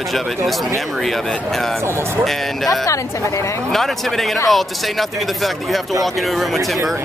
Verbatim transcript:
of it and this memory of it. Um, and uh, That's not intimidating. Not intimidating at all, to say nothing of the fact that you have to walk into a room with Tim Burton